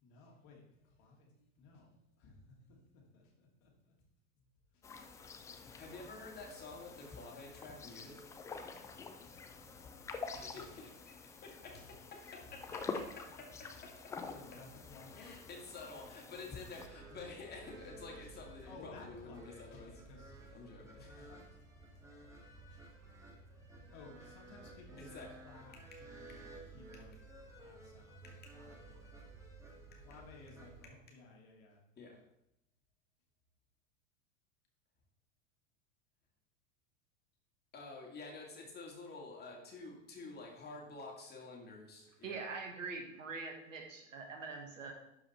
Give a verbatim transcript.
No, wait, clopping? No. Have you ever heard that song with the clave track muted? It's subtle, but it's in there. But it's like it's something that you oh, probably wouldn't notice otherwise. I'm joking. Oh, sometimes people it's say that. Clave is like, yeah, yeah, yeah. Yeah. Oh, yeah, no, it's it's those little uh, two two like hard block cylinders. Yeah, I agree, Maria. Mitch, uh, Eminem's uh,